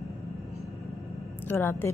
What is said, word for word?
তো রাতে